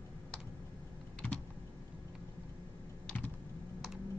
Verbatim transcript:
(no speech)